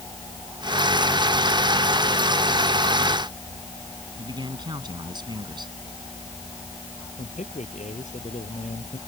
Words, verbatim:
He began counting on his fingers. When Pickwick is a little romantic.